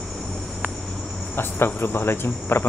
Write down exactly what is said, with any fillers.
Astagfirullahaladzim. Para